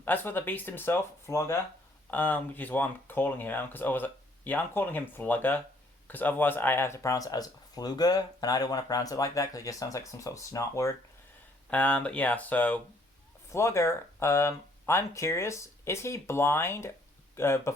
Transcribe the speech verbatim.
As for the beast himself, Flogger, um, which is what I'm calling him, because otherwise, yeah, I'm calling him Flogger, because otherwise I have to pronounce it as Fluger, and I don't want to pronounce it like that, because it just sounds like some sort of snot word. Um, but yeah, so, Flogger, um, I'm curious, is he blind uh,